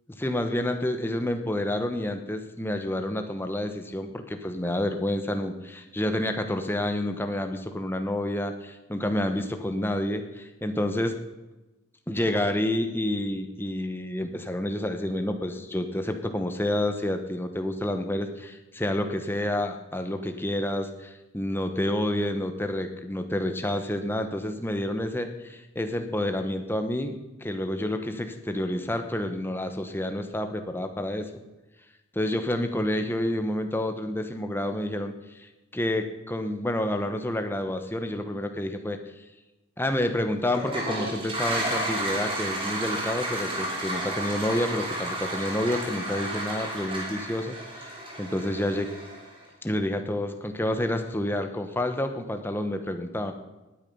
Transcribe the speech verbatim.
Sí, más bien antes ellos me empoderaron y antes me ayudaron a tomar la decisión porque pues me da vergüenza. No, yo ya tenía catorce años, nunca me habían visto con una novia, nunca me habían visto con nadie. Entonces llegar y, y, y empezaron ellos a decirme, no, pues yo te acepto como seas, si a ti no te gustan las mujeres, sea lo que sea, haz lo que quieras, no te odies, no te, re- no te rechaces, nada. Entonces me dieron ese, ese empoderamiento a mí, que luego yo lo quise exteriorizar, pero no, la sociedad no estaba preparada para eso. Entonces yo fui a mi colegio y de un momento a otro en décimo grado me dijeron que con, bueno, hablaron sobre la graduación y yo lo primero que dije fue, ah, me preguntaban porque como siempre estaba esa ambigüedad que es muy delicado, pero pues que nunca ha tenido novia, pero que tampoco ha tenido novio, que nunca dice nada, pero es muy vicioso. Entonces ya llegué y les dije a todos, ¿con qué vas a ir a estudiar? ¿Con falda o con pantalón? Me preguntaban.